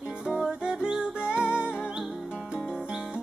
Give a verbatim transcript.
before the bluebird